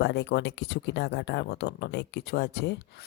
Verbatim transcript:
বারেক অনেক কিছু কেনাকাটার মতন অনেক কিছু আছে।